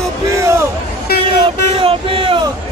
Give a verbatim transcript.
Bill! Bill! Bill! Bill!